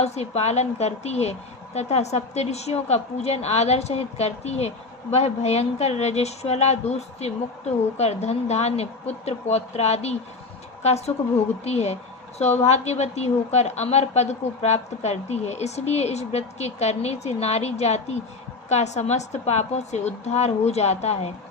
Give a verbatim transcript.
से पालन करती है तथा सप्तऋषियों का पूजन आदर सहित करती है, वह भयंकर रजस्वला दोष से मुक्त होकर धन धान्य पुत्र पौत्रादि का सुख भोगती है, सौभाग्यवती होकर अमर पद को प्राप्त करती है। इसलिए इस व्रत के करने से नारी जाति का समस्त पापों से उद्धार हो जाता है।